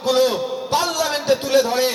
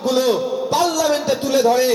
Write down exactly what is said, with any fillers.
গুলো পার্লামেন্টে তুলে ধরে